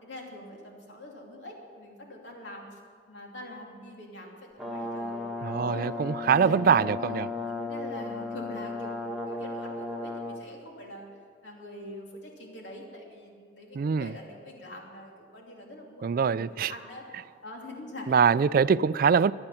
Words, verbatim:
Thế là thường phải tầm sáu giờ, sáu rưỡi mình bắt đầu tan làm, mà tan làm đi về nhà cũng phải tầm bảy giờ. Ồ, thế cũng khá là vất vả nhỉ cậu nhỉ? Nên là thường là, kiểu, cái việc nấu ăn của bếp thì mình sẽ không phải là là người phụ trách chính cái đấy, tại vì đấy mình cũng thấy Ừm, là nếu mình làm là, kiểu, coi như là rất là muộn đúng rồi, thì thế thì ăn á. Đó, thế nên là mà như thế thì cũng khá là vất